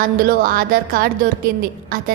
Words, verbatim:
అందులో ఆధార్ కార్డ్ దొరికింది. అతని